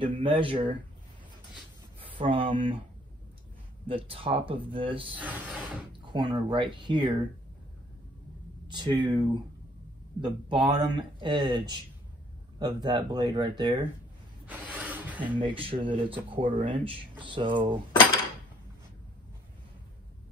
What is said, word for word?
to measure from the top of this corner right here to the bottom edge of that blade right there, and make sure that it's a quarter inch. So